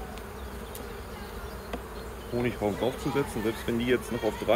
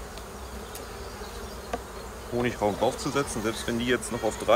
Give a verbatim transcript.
Honig draufzusetzen, selbst wenn die jetzt noch auf drei